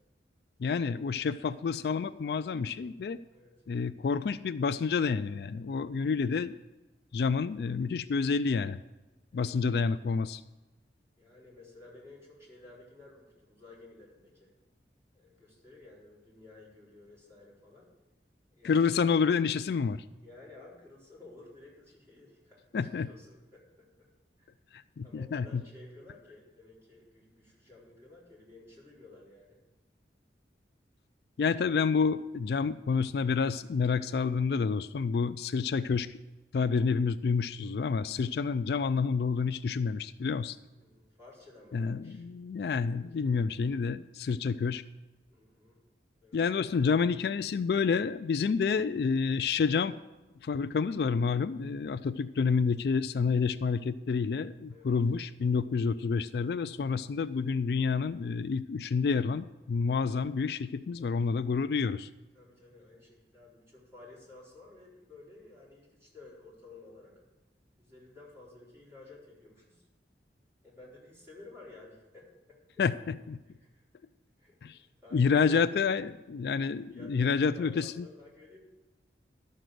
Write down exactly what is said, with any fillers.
Yani o şeffaflığı sağlamak muazzam bir şey ve e, korkunç bir basınca dayanıyor yani. O yönüyle de camın e, müthiş bir özelliği yani. Basınca dayanıklı olması. Yani mesela beni en çok şeylerdekiler ürkütür. Uzay gemilerindeki. E, gösterir yani dünyayı görüyor vesaire falan. Yani, Kırılırsa ne olur endişesi mi var? yani abi kırılsa ne olur direkt şey çıkıyorsun. Ama o kadar şey yapıyorlar ki demek ki düşüreceğim biliyorlar ki öyle bir endişe duymuyorlar yani. Yani tabii ben bu cam konusuna biraz merak saldığımda da dostum bu sırça köşk tabirini hepimiz duymuşuzdur ama sırçanın cam anlamında olduğunu hiç düşünmemiştik biliyor musun? Hı hı. Farsçadan mı Yani, gelmiş? yani bilmiyorum şeyini de sırça köşk. Hı hı. Yani Evet. dostum camın hikayesi böyle. Bizim de e, şişe cam fabrikamız var malum. E, Atatürk dönemindeki sanayileşme hareketleriyle Evet. kurulmuş bin dokuz yüz otuz beşlerde ve sonrasında bugün dünyanın e, ilk üçünde yer alan muazzam büyük şirketimiz var. Onunla da gurur duyuyoruz. Tabii tabii aynı şekilde abi birçok faaliyet sahası var ve hep böyle yani ilk üçte ortalama olarak yüz elliden fazla ülkeye ihracat yapıyormuşuz. E bende de hisseleri var yani. Takip edeyim. İhracatı yani Ya ihracatın ötesi. informasyonları takip edeyim.